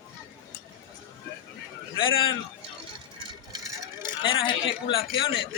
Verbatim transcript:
No eran meras especulaciones.